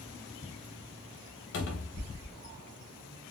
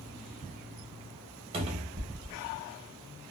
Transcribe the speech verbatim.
(no speech)